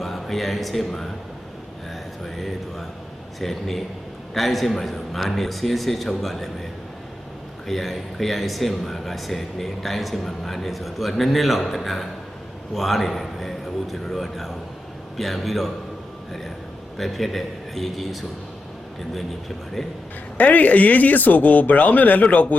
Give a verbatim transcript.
ခရိုင်အဆင့်မှာအဲဆိုရင်သူကဆယ်နှစ်တိုင်းအဆင့်မှာဆိုငါးနှစ်စီးစစ်ချုပ်ကလည်းပဲခရိုင်ခရိုင်အဆင့်မှာကဆယ်နှစ်တိုင်းအဆင့်မှာငါးနှစ်ဆိုတော့သူကနှစ်နှစ်လောက်တန်းဝါနေတယ်ပဲအခုကျွန်တော်တို့ကဒါကိုပြန်ပြီးတော့ပဲဖြစ်တဲ့အရေးကြီးအဆိုတင်သွင်းခြင်းဖြစ်ပါတယ်အဲ့ဒီအရေးကြီးအဆိုကိုဘရောင်းမြို့နယ်လွှတ်တော်